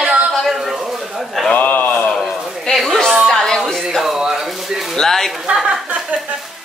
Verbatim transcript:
Oh. ¿Te gusta? ¿Le gusta? Like.